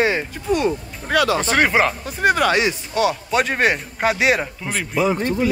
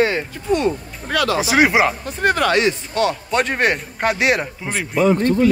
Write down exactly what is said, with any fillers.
Tipo, tá ligado? Ó, pra tá, se livrar. Pra se livrar, isso. Ó, pode ver. Cadeira, tudo limpo. Banco, tudo limpo.